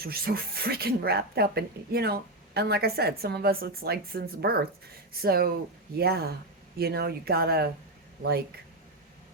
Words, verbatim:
we're so freaking wrapped up, and you know, and like I said, some of us it's like since birth. So yeah, you know, you gotta like